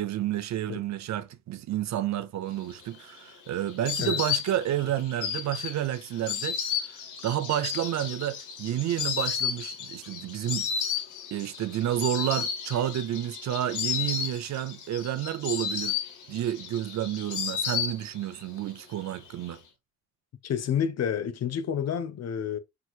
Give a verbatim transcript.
Evrimleşe evrimleşe artık biz insanlar falan oluştuk. Ee, belki de Evet. başka evrenlerde, başka galaksilerde daha başlamayan ya da yeni yeni başlamış işte bizim e, işte dinozorlar çağı dediğimiz çağı yeni yeni yaşayan evrenler de olabilir diye gözlemliyorum ben. Sen ne düşünüyorsun bu iki konu hakkında? Kesinlikle. ikinci konudan e,